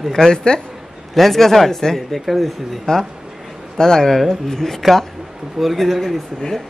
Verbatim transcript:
का दिसतंय लेन्स कसं वाटतंय बेकार दिसते का ता लागणार का पोरगी जर का दिसते